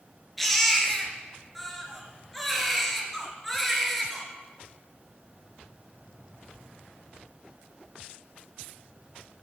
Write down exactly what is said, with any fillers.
(no speech)